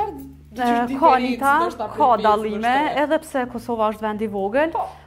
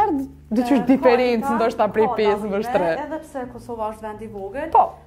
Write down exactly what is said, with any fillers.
dy qysh diferencë ndoshta prej pesë ndoshta tre. Edhe pse Kosova është vend i vogël, po,